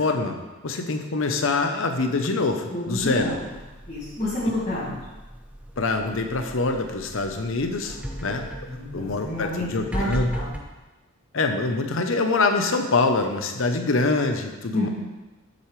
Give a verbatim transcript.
forma, você tem que começar a vida de novo, do zero. Isso. Você mudou para onde? Pra, mudei para a Flórida, para os Estados Unidos, né? Eu moro perto de Orlando. É, muito radical. Eu morava em São Paulo, era uma cidade grande, tudo.